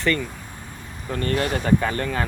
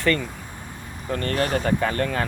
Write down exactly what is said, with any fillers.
ซิ่งตัวนี้ก็จะจัดการเรื่องงาน